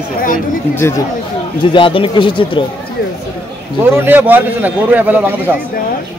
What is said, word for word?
জি জি জি জি আধুনিক কৃষি চিত্র গরু নিয়ে ভয় কিছু না, গরু অ্যাভেলেবল আমাদের কাছে।